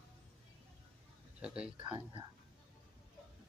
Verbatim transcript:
这可以看一下。